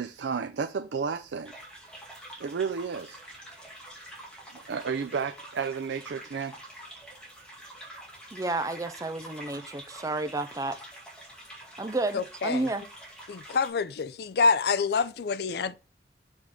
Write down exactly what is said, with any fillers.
This time. That's a blessing. It really is. Are you back out of the Matrix now? Yeah, I guess I was in the Matrix. Sorry about that. I'm good. Okay. I'm here. He covered you. He got, I loved what he had